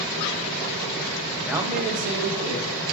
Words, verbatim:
Now I'm going to say